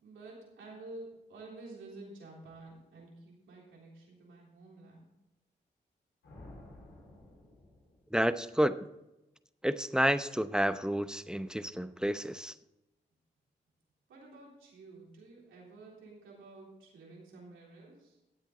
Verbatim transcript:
But I will always visit Japan and keep my connection to my homeland. That's good. It's nice to have roots in different places. What about you? Do you ever think about living somewhere else?